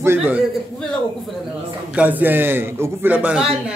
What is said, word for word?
Kazi, au coup fait la